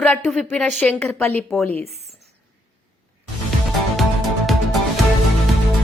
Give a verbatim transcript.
ప్రట్టు విప్పిన శంకర్పల్లి పోలీస్.